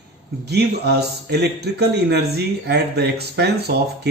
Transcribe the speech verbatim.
give us electrical energy at the expense of